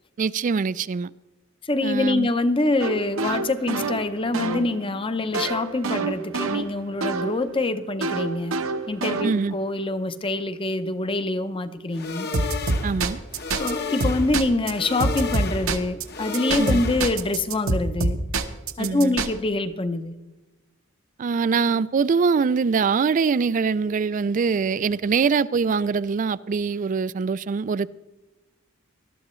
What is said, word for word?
நிச்சயமா, நிச்சயமா. சரி. இத ஆம். நீங்க வந்து WhatsApp, Insta இதெல்லாம் வந்து நீங்க ஆன்லைன்ல ஷாப்பிங் பண்றதுக்கு நீங்க உங்களோட குரோத்த இது பண்ணிக்கிறீங்க. ம்ஹ்ம். இன்டர்வியூக்கோ, இல்ல உங்க ஸ்டைலுக்கு இது உடையிலயோ மாத்திக்கிறீங்க. ஆமா. ஸோ, இப்ப வந்து நீங்க ஷாப்பிங் பண்றது, அதிலேயே ம்ஹ்ம். வந்து ட்ரெஸ் வாங்குறது, அது ம்ஹ்ம். உங்களுக்கு எப்படி ஹெல்ப் பண்ணுது? ஆ நான் பொதுவா வந்து இந்த ஆடை அணிகலன்கள் வந்து எனக்கு நேரா போய் வாங்குறதுலாம் அப்படி ஒரு சந்தோஷம், ஒரு